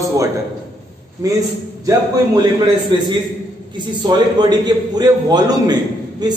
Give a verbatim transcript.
water means जब कोई molecular species किसी सॉलिड बॉडी के पूरे वॉल्यूम में